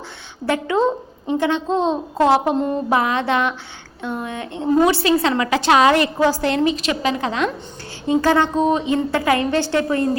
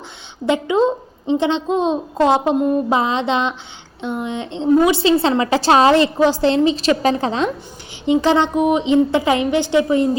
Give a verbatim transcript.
That ఇంకా నాకు కోపము, బాధ, మూడ్ స్వింగ్స్ అనమాట చాలా ఎక్కువ వస్తాయని మీకు చెప్పాను కదా. ఇంకా నాకు ఇంత టైం వేస్ట్ అయిపోయింది.